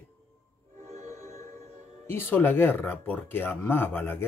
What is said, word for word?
Hizo la guerra porque amaba la guerra.